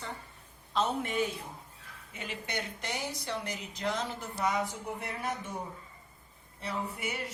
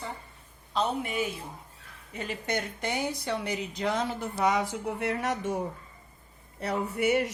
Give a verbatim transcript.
ao meio. Ele pertence ao meridiano do vaso governador. É o V